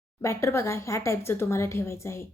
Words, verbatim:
Batter बघा ह्या टाईपचं तुम्हाला ठेवायचं आहे.